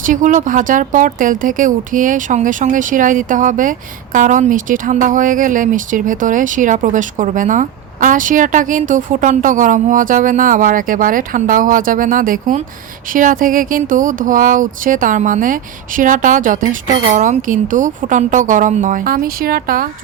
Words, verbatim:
মিষ্টিগুলো ভাজার পর তেল থেকে উঠিয়ে সঙ্গে সঙ্গে শিরায় দিতে হবে, কারণ মিষ্টি ঠান্ডা হয়ে গেলে মিষ্টির ভেতরে শিরা প্রবেশ করবে না। আর শিরাটা কিন্তু ফুটন্ত গরম হওয়া যাবে না, আবার একেবারে ঠান্ডাও হওয়া যাবে না। দেখুন শিরা থেকে কিন্তু ধোঁয়া উঠছে, তার মানে শিরাটা যথেষ্ট গরম কিন্তু ফুটন্ত গরম নয়। আমি শিরাটা